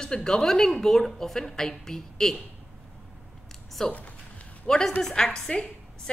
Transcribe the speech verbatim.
is the governing board of an I P A. So, what does this act say?